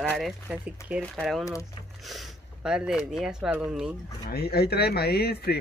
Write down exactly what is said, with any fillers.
dar esta si quiere para unos par de días para los niños. Ahí, ahí trae maíz,